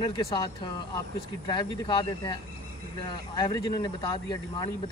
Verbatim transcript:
के साथ आपको इसकी ड्राइव भी दिखा देते हैं, एवरेज इन्होंने बता दिया, डिमांड भी बता